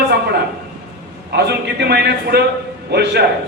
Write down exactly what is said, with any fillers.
संपणार. अजून किती महिन्यात पुढं वर्ष आहे.